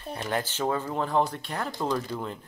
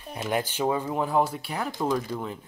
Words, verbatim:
And let's show everyone how's the caterpillar doing.